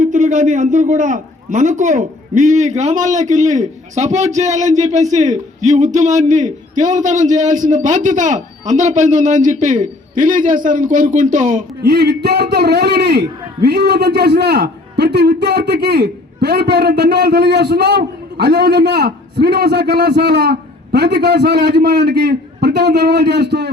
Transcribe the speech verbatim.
మిత్రులు కానీ అందరూ కూడా మనకు మీ గ్రామాల్లోకి వెళ్ళి సపోర్ట్ చేయాలని చెప్పేసి ఈ ఉద్యమాన్ని తీవ్రతరం చేయాల్సిన బాధ్యత అందరిపైన ఉందని చెప్పి తెలియజేస్తారని కోరుకుంటూ ఈ విద్యార్థుల ర్యాలీని విజయవంతం చేసిన ప్రతి విద్యార్థికి పేరు పేరు ధన్యవాదాలు తెలియజేస్తున్నాం. అదేవిధంగా శ్రీనివాస కళాశాల ప్రతి కళాశాల యాజమాన్యానికి ప్రత్యేక ధన్యవాదాలు చేస్తూ